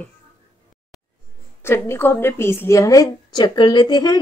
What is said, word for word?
चटनी को हमने पीस लिया है, चेक कर लेते हैं।